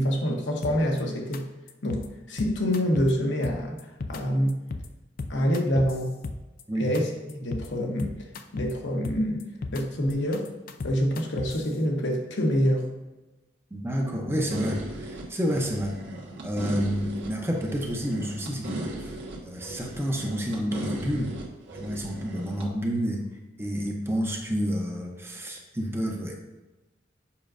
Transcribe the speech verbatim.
une façon de transformer la société. Donc, si tout le monde se met à, à, à aller de l'avant oui. et à essayer d'être, d'être, d'être meilleur, je pense que la société ne peut être que meilleure. D'accord, oui, c'est vrai. C'est vrai, c'est vrai. Euh, mais après, peut-être aussi, le souci, c'est que euh, certains sont aussi dans leur bulle. Ils sont dans leur bulle et, et, et pensent qu'ils euh, peuvent ouais,